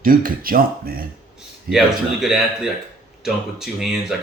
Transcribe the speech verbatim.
dude could jump, man. He yeah, was a really jump. good athlete. Like dunk with two hands. Like